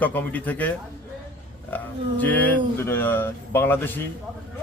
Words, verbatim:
committee থেকে যে বাংলাদেশি